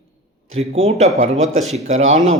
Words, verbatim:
త్రికూట పర్వత శిఖరాన